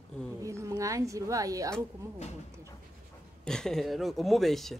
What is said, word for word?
ibintu mwangira ubaye ari ukumuhohotera umubeshyera